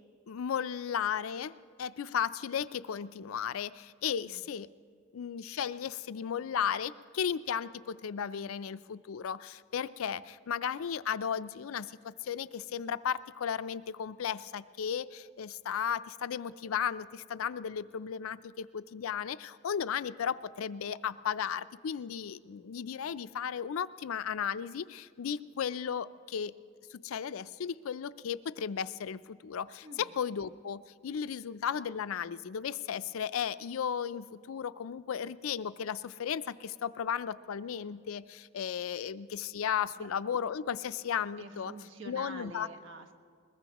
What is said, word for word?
mollare è più facile che continuare e se mhmm, scegliesse di mollare, che rimpianti potrebbe avere nel futuro? Perché magari ad oggi una situazione che sembra particolarmente complessa, che, ehm, sta ti sta demotivando, ti sta dando delle problematiche quotidiane, un domani però potrebbe appagarti. Quindi gli direi di fare un'ottima analisi di quello che succede adesso e di quello che potrebbe essere il futuro. Se Mh. poi dopo il risultato dell'analisi dovesse essere: "Eh, io in futuro comunque ritengo che la sofferenza che sto provando attualmente, ehm, che sia sul lavoro o in qualsiasi È ambito, non va". funzionale a s